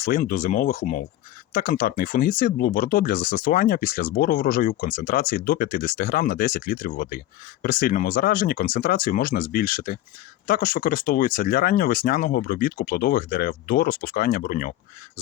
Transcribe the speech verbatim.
рослин до зимових умов. Та контактний фунгіцид Blue Bordeaux для застосування після збору врожаю концентрації до п'ятдесят грам на десять літрів води. При сильному зараженні концентрацію можна збільшити. Також використовується для ранньовесняного обробітку плодових дерев до розпускання бруньок.